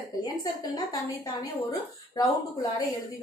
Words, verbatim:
Circle. என் சர்க்கிள்னா தன்னை தானே ஒரு ரவுண்டுக்குள்ளார எழுதி